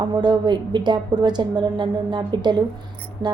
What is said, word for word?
మూడో బిడ్డ పూర్వజన్మలో నన్ను నా బిడ్డలు నా